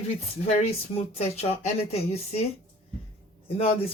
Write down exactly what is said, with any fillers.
It's very smooth texture. Anything you see, you know, this